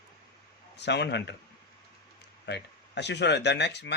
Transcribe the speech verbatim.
seven hundred. Right. As usual, the next